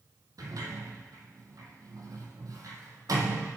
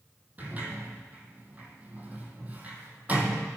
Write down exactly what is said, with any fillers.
(no speech)